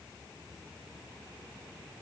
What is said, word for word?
(no speech)